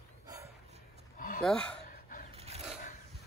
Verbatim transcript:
Yeah.